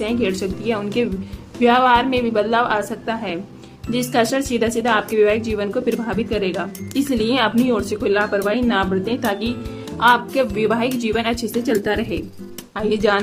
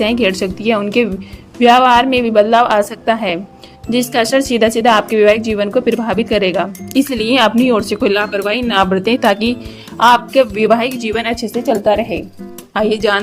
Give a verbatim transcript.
बातें घेर सकती है। उनके व्यवहार में भी बदलाव आ सकता है, जिसका असर सीधा सीधा आपके वैवाहिक जीवन को प्रभावित करेगा। इसलिए अपनी ओर से कोई लापरवाही ना बरतें ताकि आपका वैवाहिक जीवन अच्छे से चलता रहे। आइए जान